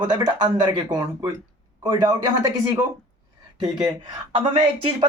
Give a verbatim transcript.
होता है बेटा अंदर के कोण। कोई कोई डाउट यहाँ तक किसी को? ठीक है, अब हमें एक चीज